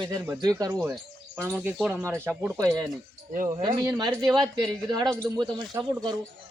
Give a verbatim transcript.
બધું કરવું હોય પણ મને કે કોણ અમારે સપોર્ટ કોઈ હે નહીં એવું હે મેં મારી જે વાત કરી કીધું હાડો કીધું હું તમને સપોર્ટ કરું